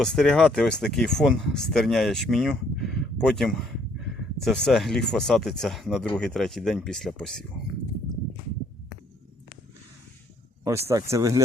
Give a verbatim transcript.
Спостерігати ось такий фон стерня ячменю, потім це все гліфосатиться на другий-третій день після посіву. Ось так це виглядає.